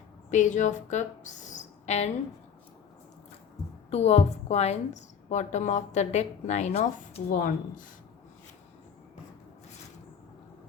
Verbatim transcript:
Page of Cups and two of Coins. Bottom of the deck, Nine of Wands.